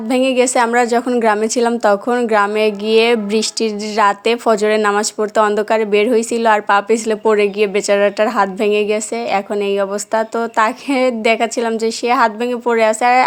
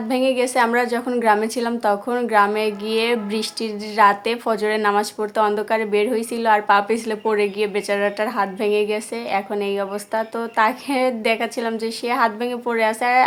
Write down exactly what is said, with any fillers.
ভেঙে গেছে। আমরা যখন গ্রামে ছিলাম তখন গ্রামে গিয়ে বৃষ্টির রাতে ফজরের নামাজ পড়তে অন্ধকারে বের হয়েছিল, আর পা পিছলে পড়ে গিয়ে বেচারাটার হাত ভেঙে গেছে। এখন এই অবস্থা। তো তাকে দেখাচ্ছিলাম যে সে হাত ভেঙে পড়ে আছে।